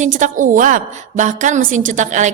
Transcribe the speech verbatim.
Mesin cetak uap, bahkan mesin cetak elektrik